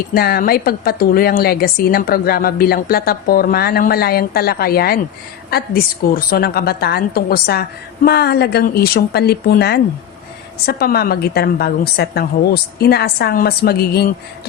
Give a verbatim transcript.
na may pagpatuloy ang legacy ng programa bilang plataporma ng malayang talakayan at diskurso ng kabataan tungkol sa mahalagang isyong panlipunan. Sa pamamagitan ng bagong set ng host, inaasang mas magiging